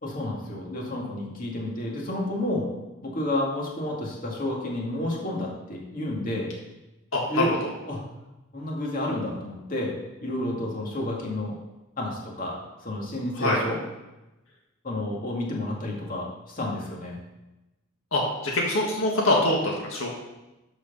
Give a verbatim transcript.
そう、そうなんですよ。で、その子に聞いてみて、で、その子も、僕が申し込もうとしてた奨学金に申し込んだって言うんで、あ、なるで、ほど。あ、こんな偶然あるんだと思って、色々とその奨学金の話とか、その申請はい。書その、を見てもらったりとかしたんですよね。あ、じゃ結構そその方は通ったんですか？しょ